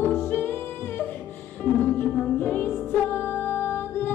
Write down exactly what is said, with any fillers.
Nie ma miejsca.